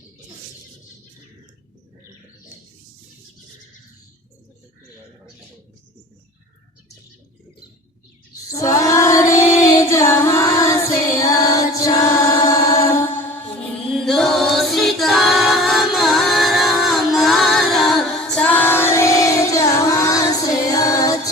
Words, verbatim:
सारे जहां से अच्छा हिंदुस्तान